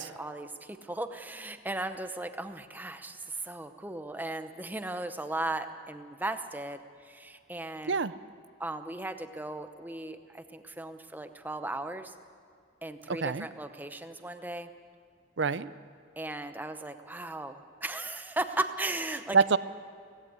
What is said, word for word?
all these people, and I'm just like, oh my gosh, this is so cool. And you know, there's a lot invested, and yeah. um, we had to go. We I think filmed for like twelve hours in three okay. different locations one day. Right. And I was like, wow. Like, that's a